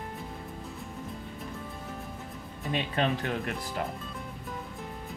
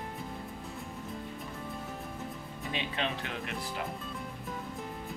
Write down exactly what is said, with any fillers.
and it come to a good stop.